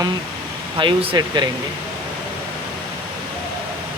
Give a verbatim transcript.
हम five set करेंगे।